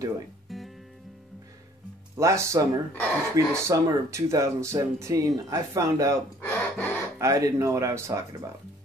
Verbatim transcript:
doing. Last summer, which would be the summer of two thousand seventeen, I found out I didn't know what I was talking about.